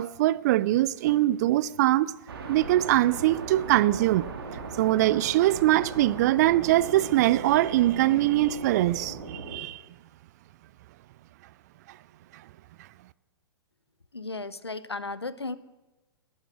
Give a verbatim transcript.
food produced in those farms becomes unsafe to consume. So the issue is much bigger than just the smell or inconvenience for us. Yes, like another thing